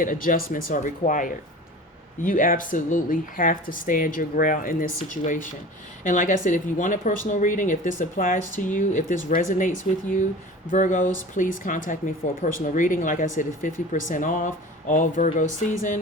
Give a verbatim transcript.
adjustments are required. You absolutely have to stand your ground in this situation. And like I said, if you want a personal reading, if this applies to you, if this resonates with you, Virgos, please contact me for a personal reading. Like I said, it's fifty percent off all Virgo season.